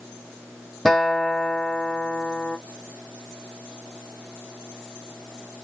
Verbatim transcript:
(no speech)